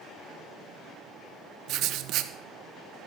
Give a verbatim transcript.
(no speech)